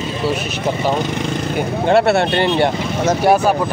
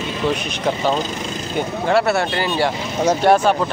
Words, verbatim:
कोशिश करता हूँ। घड़ा पे था ट्रेन गया अगर कैसा